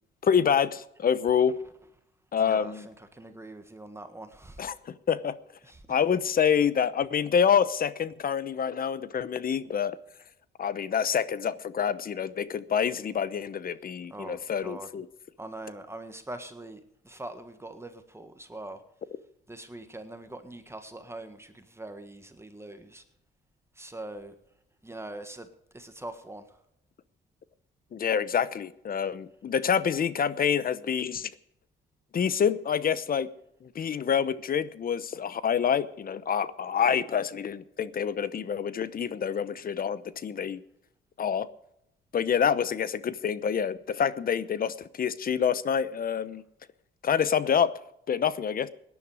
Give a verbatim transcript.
Pretty bad overall. Um, yeah, I think I can agree with you on that one. I would say that, I mean, they are second currently right now in the Premier League, but I mean, that second's up for grabs. You know, they could by easily by the end of it be, you oh, know, third God. or fourth. I know, I mean, especially the fact that we've got Liverpool as well this weekend. Then we've got Newcastle at home, which we could very easily lose. So, you know, it's a it's a tough one. Yeah, exactly. Um, the Champions League campaign has been decent. I guess, like, beating Real Madrid was a highlight. You know, I, I personally didn't think they were going to beat Real Madrid, even though Real Madrid aren't the team they are. But yeah, that was, I guess, a good thing. But yeah, the fact that they, they lost to P S G last night um, kind of summed it up. Bit of nothing, I guess.